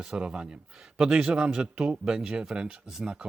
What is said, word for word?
sorowaniem. Podejrzewam, że tu będzie wręcz znakomicie.